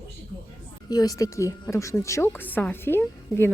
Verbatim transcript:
І ось такий рушничок Сафі. Він